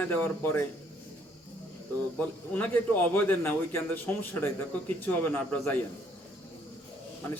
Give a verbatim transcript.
দেওয়ার পরে তো ওনাকে একটু অভয় দেন না, ওই কেন্দ্রের সমস্যাটাই দেখো, কিচ্ছু হবে না, আপনারা যাইয়েন। মানে